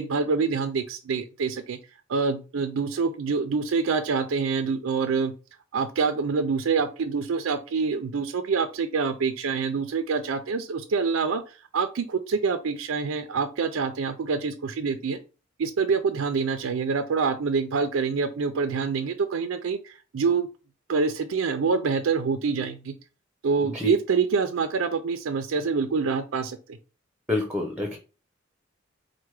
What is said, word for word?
देखभाल पर भी ध्यान देक स दे दे सकें। अ अ, दूसरों जो दूसरे क्या चाहते हैं दू और आप क्या मतलब दूसरे आपकी दूसरों से आपकी दूसरों की आपसे क्या अपेक्षाएँ हैं, दूसरे क्या चाहते हैं, उस उसके अलावा आपकी खुद से क्या अपेक्षाएँ हैं, आप क्या चाहते हैं, आपको क्या चीज़ खुशी देती है, इस पर भी आपको ध्यान देना चाहिए। अगर आप थोड़ा आत्म देखभाल करेंगे, अपने ऊपर ध्यान देंगे, तो कहीं न कहीं जो परिस्थितियाँ हैं, वो और बेहतर होती जाएँगी। तो ये जी, तरीके आज़मा कर आप अपनी समस्या से बिल्कुल राहत पा सकते हैं। बिल्कुल। देखिए